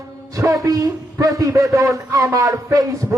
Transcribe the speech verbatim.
ছবি প্রতিবেদন আমার ফেসবুক